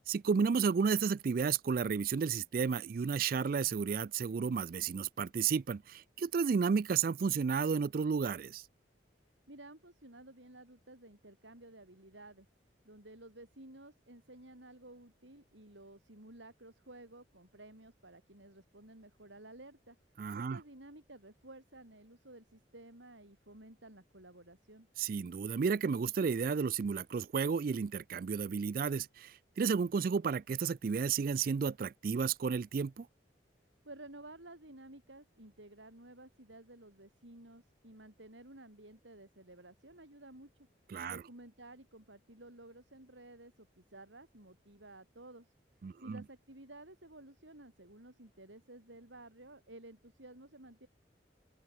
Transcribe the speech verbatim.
Si combinamos alguna de estas actividades con la revisión del sistema y una charla de seguridad, seguro más vecinos participan. ¿Qué otras dinámicas han funcionado en otros lugares? Mira, han funcionado bien las rutas de intercambio de habilidades, donde los vecinos enseñan algo útil y los simulacros juego con premios para quienes responden mejor a la alerta. Estas Ajá, dinámicas refuerzan el uso del sistema y fomentan la colaboración. sin duda. Mira que me gusta la idea de los simulacros juego y el intercambio de habilidades. ¿Tienes algún consejo para que estas actividades sigan siendo atractivas con el tiempo? Pues renovar las dinámicas, integrar nuevas ideas de los vecinos y mantener un ambiente de celebración ayuda mucho. Claro. Documentar y compartir los logros en redes o pizarras motiva a todos. Si Ujú. las actividades evolucionan según los intereses del barrio, el entusiasmo se mantiene.